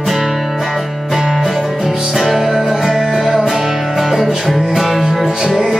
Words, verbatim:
You still have a treasure chest.